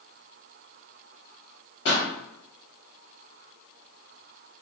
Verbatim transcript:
(no speech)